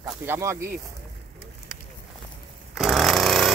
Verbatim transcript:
Castigamos aquí.